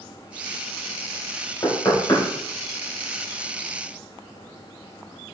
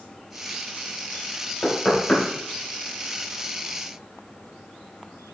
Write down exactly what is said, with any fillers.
(no speech)